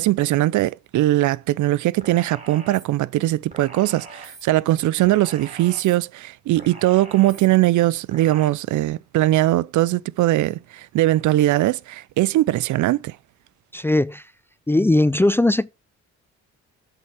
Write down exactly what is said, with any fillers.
Es impresionante la tecnología que tiene Japón para combatir ese tipo de cosas. O sea, la construcción de los edificios y, y todo cómo tienen ellos, digamos, eh, planeado todo ese tipo de, de eventualidades, es impresionante. Sí, y, y incluso en ese